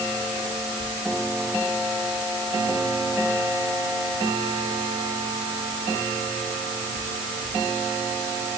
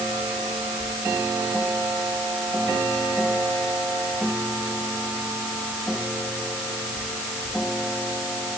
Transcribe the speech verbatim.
(no speech)